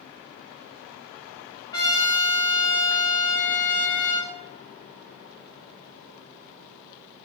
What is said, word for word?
(no speech)